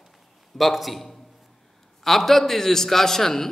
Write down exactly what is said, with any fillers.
bhakti. After this discussion,